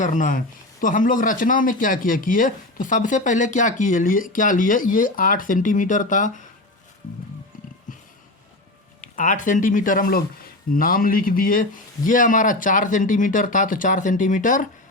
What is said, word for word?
करना है। तो हम लोग रचना में क्या किए किए तो सबसे पहले क्या किए लिए क्या लिए ये आठ सेंटीमीटर था, आठ सेंटीमीटर हम लोग नाम लिख दिए। ये हमारा चार सेंटीमीटर था तो चार सेंटीमीटर